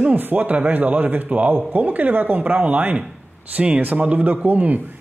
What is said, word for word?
não for através da loja virtual, como que ele vai comprar online? Sim, essa é uma dúvida comum.